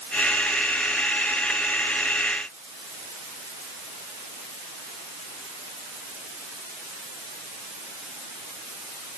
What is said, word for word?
(no speech)